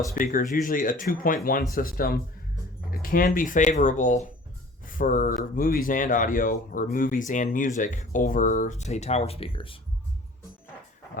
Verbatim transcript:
speakers. Usually a two point one system can be favorable for movies and audio, or movies and music, over, say, tower speakers.